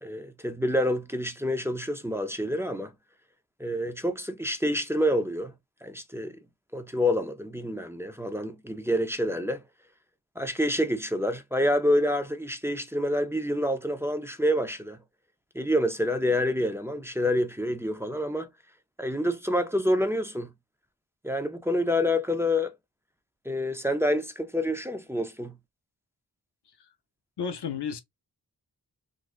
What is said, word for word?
Eee, tedbirler alıp geliştirmeye çalışıyorsun bazı şeyleri ama, eee, çok sık iş değiştirme oluyor. Yani, işte, motive olamadım, bilmem ne falan gibi gerekçelerle başka işe geçiyorlar. Bayağı, böyle, artık iş değiştirmeler bir yılın altına falan düşmeye başladı. Geliyor mesela değerli bir eleman, bir şeyler yapıyor, ediyor falan ama elinde tutmakta zorlanıyorsun. Yani, bu konuyla alakalı, eee, sen de aynı sıkıntıları yaşıyor musun dostum? Dostum biz